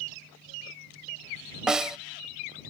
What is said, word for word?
(no speech)